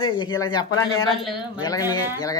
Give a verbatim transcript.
ఇలాగ చెప్పాలని ఇలాగ ఇలాగ